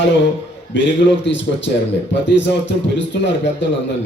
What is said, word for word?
వెలుగులోకి తీసుకొచ్చారు. మీరు ప్రతి సంవత్సరం పిలుస్తున్నారు పెద్దలందరినీ.